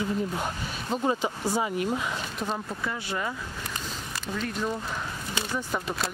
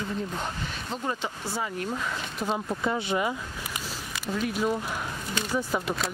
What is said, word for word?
Nie było. W ogóle to zanim to wam pokażę, w Lidlu był zestaw do